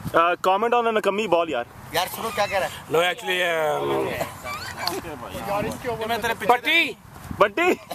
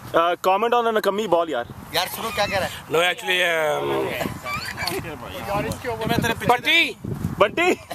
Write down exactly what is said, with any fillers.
comment on नकम्मी ball यार यार सुनो क्या कह रहा है नो एक्चुअली बंटी बंटी